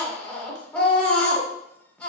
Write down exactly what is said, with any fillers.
(no speech)